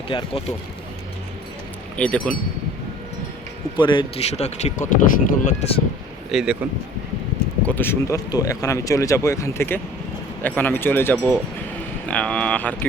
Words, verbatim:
আর কত, এই দেখুন উপরের দৃশ্যটা ঠিক কতটা সুন্দর লাগতেছে, এই দেখুন কত সুন্দর। তো এখন আমি চলে যাব এখান থেকে, এখন আমি চলে যাব হারকিউলিস